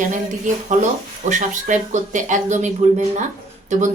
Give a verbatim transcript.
চ্যানেলটিকে ফলো ও সাবস্ক্রাইব করতে একদমই ভুলবেন না। তো